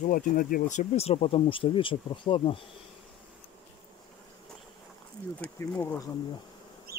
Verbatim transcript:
Желательно делать все быстро, потому что вечер, прохладно. И вот таким образом я